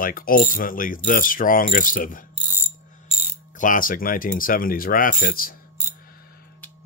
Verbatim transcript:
like ultimately the strongest of classic nineteen seventies ratchets.